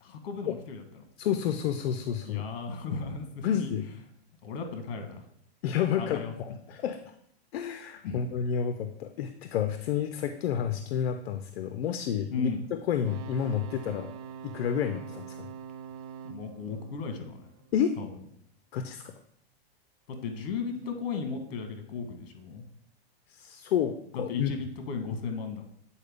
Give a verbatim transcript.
運ぶのも一人だったの？そうそうそうそうそうそう。いやーマジで俺だったら帰るな。やばかったほんまにやばかった。えってか普通にさっきの話気になったんですけど、もしビットコイン今持ってたらいくらぐらいになってたんですかね？まあごおくぐらいじゃない？え多分ガチっすか？だってじゅうビットコイン持ってるだけでごおくでしょ。そうか。だっていちビットコインごせんまんだもん。